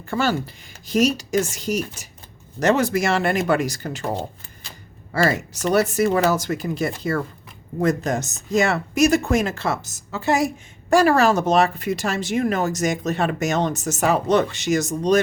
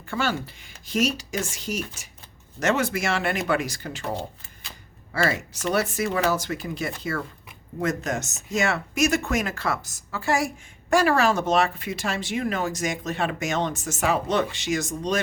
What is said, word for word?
Come on. Heat is heat. That was beyond anybody's control. All right, so let's see what else we can get here with this. Yeah, be the Queen of Cups, okay? Been around the block a few times. You know exactly how to balance this out. Look, she is literally